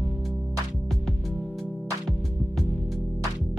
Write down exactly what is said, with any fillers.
(no speech)